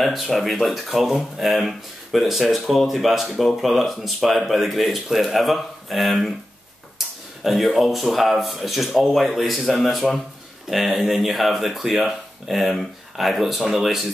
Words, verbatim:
That's what we'd like to call them, um, where it says quality basketball products inspired by the greatest player ever. Um, and you also have, it's just all white laces in this one, uh, and then you have the clear um, aglets on the laces.